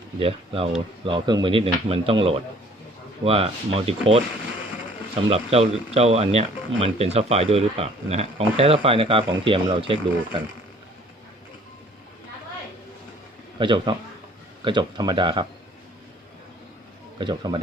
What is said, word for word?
เดี๋ยวเรารอเครื่องมือนิดหนึ่งมันต้องโหลดว่ามัลติโค้ดสำหรับเจ้าเจ้าอันเนี้ยมันเป็นซับไฟด้วยหรือเปล่านะฮะของแท้ซับไฟนะครับของเทียมเราเช็คดูกันกระจกเนาะกระจกธรรมดาครับกระจกธรรมดา